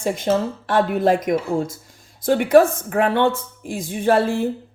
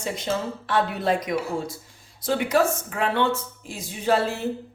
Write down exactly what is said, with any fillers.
section how do you like your oats. So because groundnut is usually